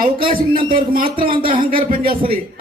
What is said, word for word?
అవకాశం ఉన్నంత వరకు మాత్రం అంత అహంకారం పనిచేస్తుంది.